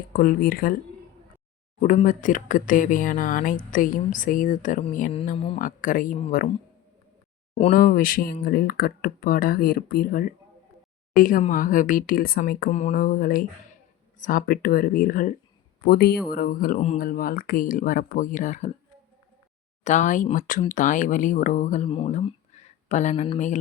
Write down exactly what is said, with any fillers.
கொள்வீர்கள். குடும்பத்திற்கு தேவையான அனைத்தையும் செய்து தரும் எண்ணமும் அக்கறையும் வரும். உணவு விஷயங்களில் கட்டுப்பாடாக இருப்பீர்கள். அதிகமாக வீட்டில் சமைக்கும் உணவுகளை சாப்பிட்டு வருவீர்கள். புதிய உறவுகள் உங்கள் வாழ்க்கையில் வரப்போகிறார்கள். தாய் மற்றும் தாய் வழி உறவுகள் மூலம் பல நன்மைகள்